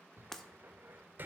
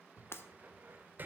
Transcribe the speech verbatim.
(no speech)